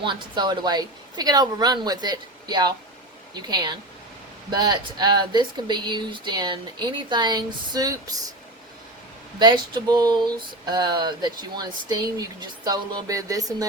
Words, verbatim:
want to throw it away. If you get overrun with it, yeah, you can. But uh, this can be used in anything, soups, vegetables uh, that you want to steam. You can just throw a little bit of this in there.